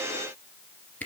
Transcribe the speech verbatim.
(no speech)